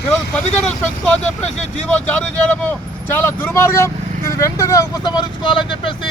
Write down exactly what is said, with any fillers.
ఈరోజు పది గంటలు పెంచుకోవాలని చెప్పేసి జీవో జారీ చేయడము చాలా దుర్మార్గం. ఇది వెంటనే ఉపసంహరించుకోవాలని చెప్పేసి